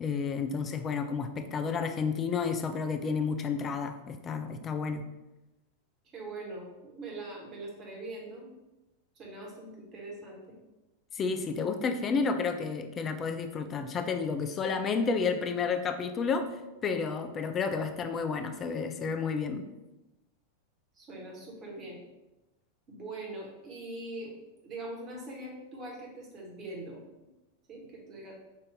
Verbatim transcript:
Eh, entonces, bueno, como espectador argentino, eso creo que tiene mucha entrada. Está, está bueno. Qué bueno, me la, me la estaré viendo. Suena bastante interesante. Sí, si te gusta el género, creo que, que la podés disfrutar. Ya te digo que solamente vi el primer capítulo, pero, pero creo que va a estar muy buena, se ve, se ve muy bien. Suena súper bien. Bueno, y digamos una serie actual que te estés viendo, ¿sí? Que tú digas,